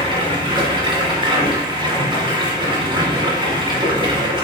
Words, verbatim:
(no speech)